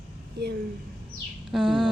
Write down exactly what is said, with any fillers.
Yan. Ah.